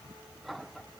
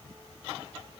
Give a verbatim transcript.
(no speech)